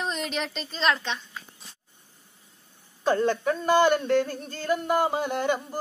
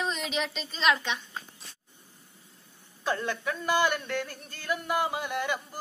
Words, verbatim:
വീഡിയോട്ടേക്ക് കടക്കാം. കള്ളക്കണ്ണാലന്റെ നെഞ്ചിലെന്നാ മലരമ്പു